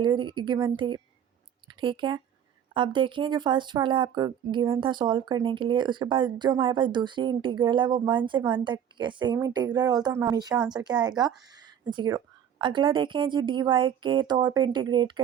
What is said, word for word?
Value given थी, ठीक है। अब देखें जो फर्स्ट वाला आपको गिवन था सॉल्व करने के लिए, उसके बाद जो हमारे पास दूसरी इंटीग्रल है वो वन से वन तक की है, सेम इंटीग्रल हो तो हमें हमेशा आंसर क्या आएगा, ज़ीरो। अगला देखें जी डी वाई के तौर पे इंटीग्रेट कर